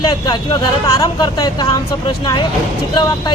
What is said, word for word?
का किंवा घरात आराम करतायत का हा आमचा प्रश्न आहे. चित्र वागताय